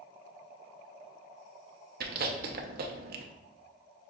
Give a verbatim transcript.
(no speech)